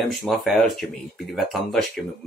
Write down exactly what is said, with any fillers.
Müslüman fəal kimi, bir vətəndaş kimi